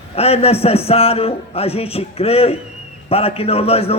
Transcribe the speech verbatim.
É necessário a gente crer para que não, nós não